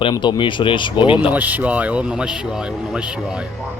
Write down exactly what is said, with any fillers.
ప్రేమతో మీ సురేష్ గోవింద. ఓం నమ శివాయ, ఓం నమ శివాయ, ఓం నమ శివాయ.